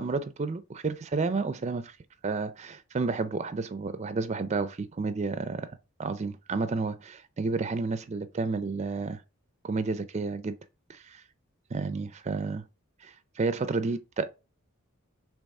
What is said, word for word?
فمراته بتقول له وخير في سلامة وسلامة في خير. ففيلم بحبه، وأحداثه وأحداثه بحبها، وفيه كوميديا عظيمة. عامة هو نجيب الريحاني من الناس اللي بتعمل آه، كوميديا ذكية جدا يعني. ف... فهي الفترة دي